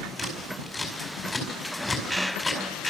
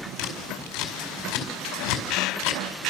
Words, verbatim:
(no speech)